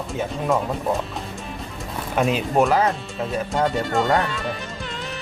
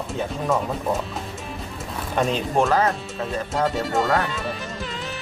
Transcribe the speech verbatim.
เปียกข้างนอกมันออกอันนี้โบราณก็จะผ้าแบบโบราณ